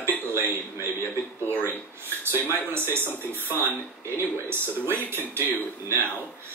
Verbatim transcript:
a bit lame, maybe a bit boring. So you might want to say something fun anyways. So the way you can do now